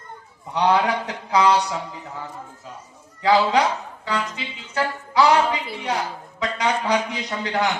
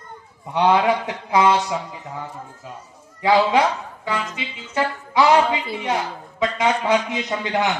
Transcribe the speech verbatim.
भारत का संविधान होगा। क्या होगा? Constitution of India, but not भारतीय संविधान।